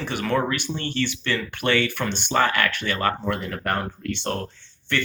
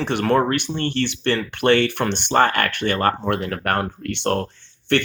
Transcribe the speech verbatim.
because more recently he's been played from the slot actually a lot more than the boundary. So